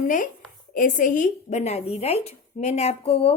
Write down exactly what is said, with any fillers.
हमने ऐसे ही बना दी, राइट। मैंने आपको वो